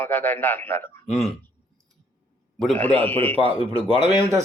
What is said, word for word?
కదండి అంటున్నారు. ఇప్పుడు ఇప్పుడు ఇప్పుడు ఇప్పుడు గొడవ ఏమిటి